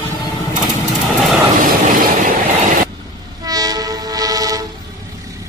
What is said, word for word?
(no speech)